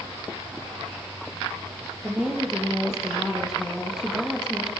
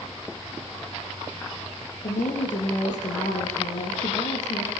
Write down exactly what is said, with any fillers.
The man who denies the water power to God has